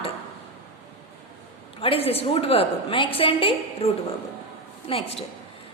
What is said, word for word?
What is this? Root verb. Makes and root verb. Next.